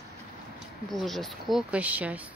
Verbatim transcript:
Боже, сколько счастья.